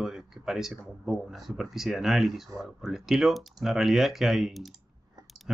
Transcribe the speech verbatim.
que parece como un poco una superficie de análisis o algo por el estilo. La realidad es que hay